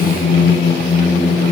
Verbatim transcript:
(no speech)